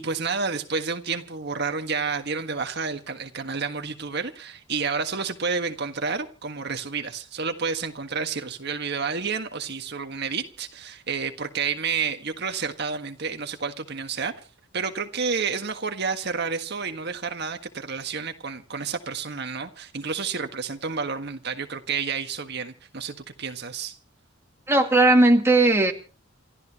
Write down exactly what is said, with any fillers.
Pues nada, después de un tiempo borraron ya, dieron de baja el, ca- el canal de Amor YouTuber y ahora solo se puede encontrar como resubidas. Solo puedes encontrar si resubió el video a alguien o si hizo algún edit, eh, porque ahí me, yo creo acertadamente, y no sé cuál tu opinión sea, pero creo que es mejor ya cerrar eso y no dejar nada que te relacione con, con esa persona, ¿no? Incluso si representa un valor monetario, creo que ella hizo bien. No sé tú qué piensas. No, claramente.